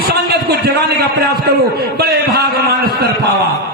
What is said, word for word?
सांगत को जगाने का प्रयास करो, बड़े भाग मानस कर पावा।